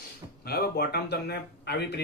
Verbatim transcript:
બરાબર. બોટમ તમને આવી